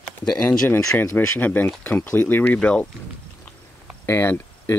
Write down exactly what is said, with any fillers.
The engine and transmission have been completely rebuilt, and